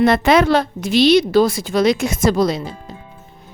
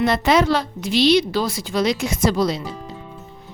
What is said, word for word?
Натерла дві досить великих цибулини.